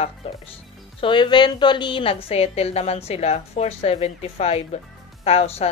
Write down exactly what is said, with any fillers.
factors. So, eventually, nagsettle naman sila for seventy-five thousand